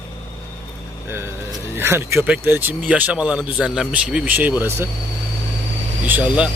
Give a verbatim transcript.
Ee, yani köpekler için bir yaşam alanı düzenlenmiş gibi bir şey burası. İnşallah